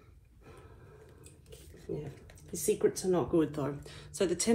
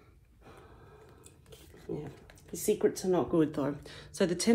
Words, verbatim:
Yeah, the secrets are not good though. So the ten